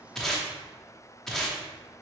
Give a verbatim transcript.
(no speech)